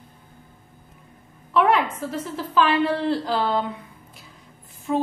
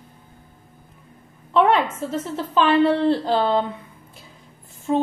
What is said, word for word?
All right, so this is the final um, fruit